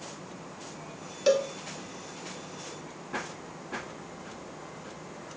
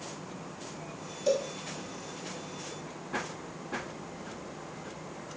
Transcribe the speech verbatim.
(no speech)